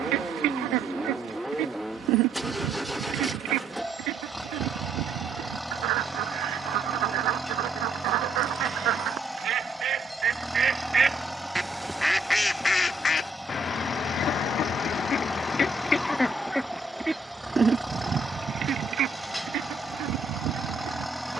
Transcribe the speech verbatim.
(no speech)